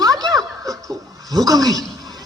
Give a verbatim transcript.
आ गया। वो कहाँ गई?